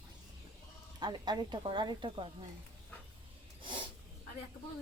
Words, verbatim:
আর আরেকটা কর আরেকটা কর হ্যাঁ আরে এত বড়